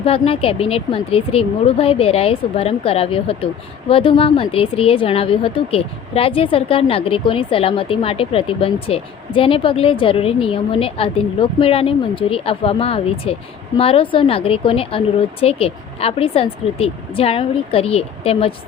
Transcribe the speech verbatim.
વિભાગના કેબિનેટ મંત્રી શ્રી મુળુભાઈ બેરાએ શુભારંભ કરાવ્યો હતો। વધુમાં મંત્રીશ્રીએ જણાવ્યું હતું કે રાજ્ય સરકાર નાગરિકોની સલામતી માટે પ્રતિબદ્ધ છે, જેને પગલે જરૂરી નિયમોને આધીન લોકમેળાને મંજૂરી આપવામાં આવી છે। મારો સૌ નાગરિકોને અનુરોધ છે કે આપણી સંસ્કૃતિ જાળવણી કરીએ તેમજ